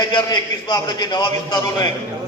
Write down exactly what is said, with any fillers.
બે હજાર એકવીસ માં આપણે જે નવા વિસ્તારોને